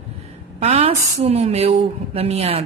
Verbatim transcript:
Passo no meu, na minha